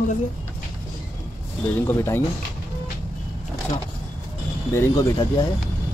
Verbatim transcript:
Bearing को बिठाएंगे। अच्छा, bearing को बिठा दिया है।